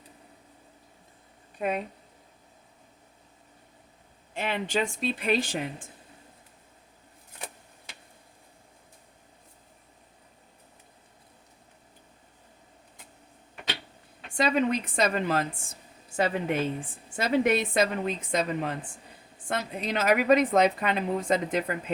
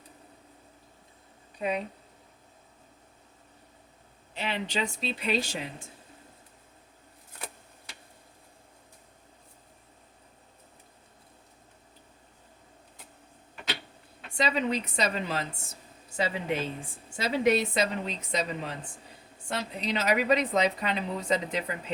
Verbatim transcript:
Okay? And just be patient. Seven weeks, seven months, seven days. Seven days, seven weeks, seven months. Some, you know, everybody's life kind of moves at a different pace.